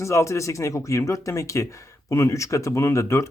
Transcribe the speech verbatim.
altı ile sekizin ekoku yirmi dört. Demek ki bunun üç katı, bunun da dört